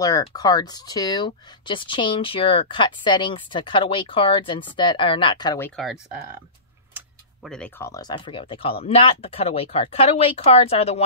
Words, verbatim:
cards too. Just change your cut settings to cutaway cards instead, or not cutaway cards. Um, what do they call those? I forget what they call them. Not the cutaway card. Cutaway cards are the ones